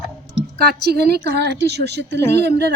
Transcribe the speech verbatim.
কাচ্চিঘানি কাহাটি সর্ষের তেল দিয়ে আমরা